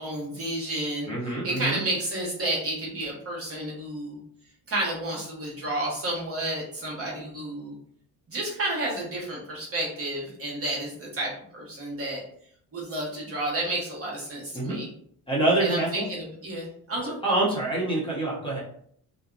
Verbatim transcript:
own vision, Mhm, it kinda mhm. makes sense that it could be a person who kinda wants to withdraw somewhat, somebody who just kinda has a different perspective, and that is the type of person that would love to draw. That makes a lotta sense to Mhm. me. Another And I'm example thinking of yeah, S uh-huh. oh, I'm sorry, I didn't mean to cut you off, go ahead.